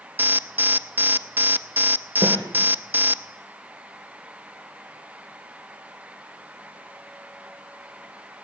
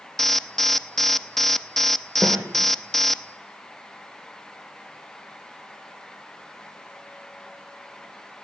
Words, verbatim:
(no speech)